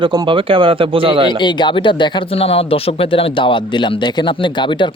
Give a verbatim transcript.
এরকম ভাবে ক্যামেরাতে বোঝা যায় না। এই গাবিটা দেখার জন্য আমার দর্শক ভাইদের আমি দাওয়াত দিলাম। দেখেন আপনি গাবিটার